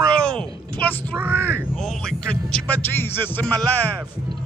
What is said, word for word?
Bro, plus three. Holy Jesus in my life.